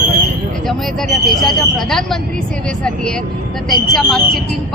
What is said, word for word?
त्याच्यामुळे जर या देशाच्या प्रधानमंत्री सेवेसाठी आहे तर त्यांच्या मागचे तीन